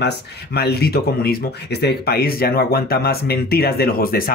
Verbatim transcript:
más maldito comunismo. Este país ya no aguanta más mentiras de los ojos de